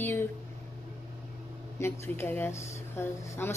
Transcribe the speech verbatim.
See you next week, I guess, because I'm